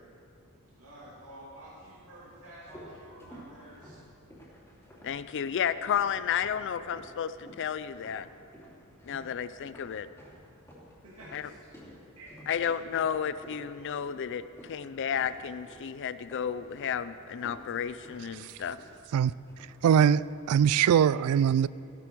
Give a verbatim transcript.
Thank you. Yeah, Colin, I don't know if I'm supposed to tell you that, now that I think of it. I don't, I don't know if you know that it came back and she had to go have an operation and stuff. Um, well, I, I'm sure I'm on the